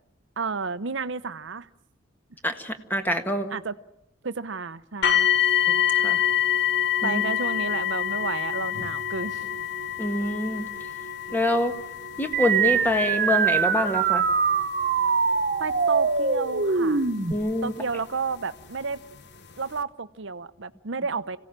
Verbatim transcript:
เอ่อมีนาเมษาอ่ะใช่อากาศก็อาจจะพฤษภาใช่ค่ะไปแค่ช่วงนี้แหละแบบไม่ไหวอะเราหนาวเกินอืมแล้วญี่ปุ่นนี่ไปเมืองไหนมาบ้างแล้วคะไปโตเกียวค่ะโตเกียวแล้วก็แบบไม่ได้รอบๆโตเกียวอ่ะแบบไม่ได้ออกไป